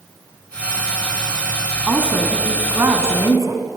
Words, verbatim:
Also, it grabs an insect.